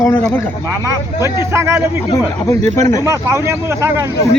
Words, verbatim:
नका बरं का मामा पंचवीस सांगायला मी आपण पेपर नाही पाहुण्यामुळे सांगायला